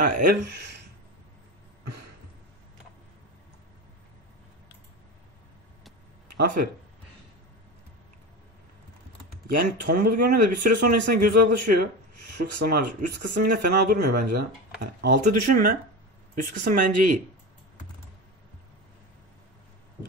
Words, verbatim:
If aferin. Yani tombul görünüyor da bir süre sonra insan göze alışıyor. Şu kısım var. Üst kısım yine fena durmuyor bence. Yani altı düşünme. Üst kısım bence iyi.